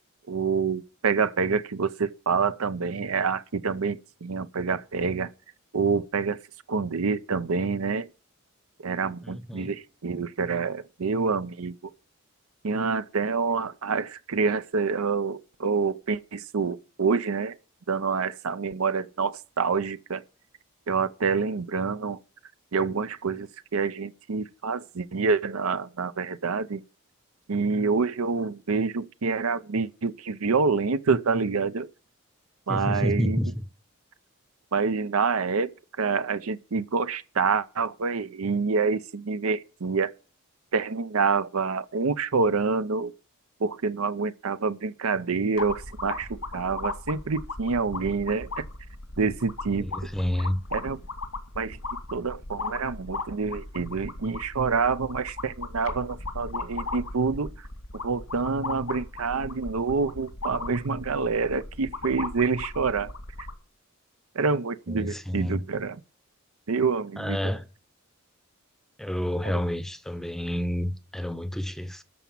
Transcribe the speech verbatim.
O pega-pega que você fala também, é, aqui também tinha o pega-pega, o pega-se esconder também, né? Era muito Uhum. divertido, que era meu amigo. Tinha até uma- as crianças, eu, eu penso hoje, né? Dando essa memória nostálgica, eu até lembrando de algumas coisas que a gente fazia, na, na verdade, e hoje eu vejo que era meio que violento, tá ligado? Mas, mas na época a gente gostava e ria e se divertia. Terminava um chorando porque não aguentava brincadeira ou se machucava. Sempre tinha alguém, né, desse tipo. Sim. Era, mas de toda forma era muito divertido. E chorava, mas terminava no final de, de tudo voltando a brincar de novo com a mesma galera que fez ele chorar. Era muito divertido, Sim. cara. Meu amigo. É, eu realmente também era muito disso.